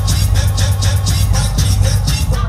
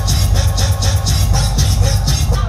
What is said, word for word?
(no speech)